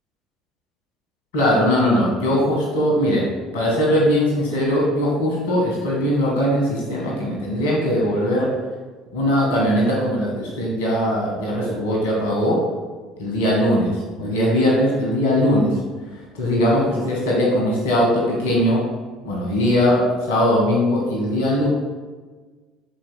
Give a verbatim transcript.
Claro, no, no, no. Yo justo, mire, para serle bien sincero, yo justo estoy viendo acá en el sistema que me tendrían que devolver una camioneta como la que usted ya, ya reservó, ya pagó el día lunes. Hoy día es viernes, el día lunes. Entonces digamos que usted estaría con este auto pequeño, bueno, hoy día, sábado, domingo y el día lunes.